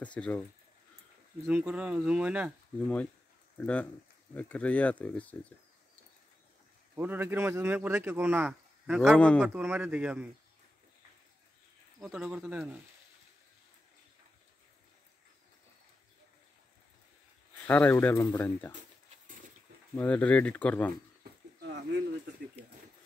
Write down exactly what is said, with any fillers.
আসিরো zoom করো zoom হয় না জুম হয় এটা একরে ইয়া তো গেছে যে ফটোটা কিরম আছে তুমি একবার দেখে কও না কারবার কর তোমার মারে দেখি আমি অতটা করতে লাগে না সারা উড়ে আলম পড়াইতা মানে এটা এডিট করবাম আমি নয় তো দেখি